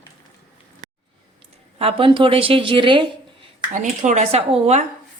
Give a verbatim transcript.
आपण थोडेसे जिरे आणि थोडासा ओवा